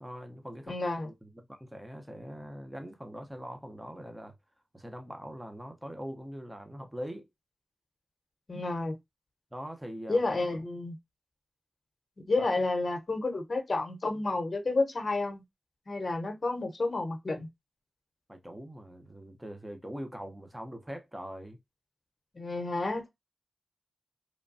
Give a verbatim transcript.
Ờ, những phần kiến thức Vâng. mình vẫn sẽ sẽ gánh phần đó, sẽ lo phần đó, với lại là sẽ đảm bảo là nó tối ưu cũng như là nó hợp lý. Rồi. Đó thì, Với ờ lại, à, ừm với lại là là Phương có được phép chọn tông màu cho cái website hông? Hay là nó có một số màu mặc định? Bà chủ mà, thì thì chủ yêu cầu mà sao hổng được phép trời. Vậy hả?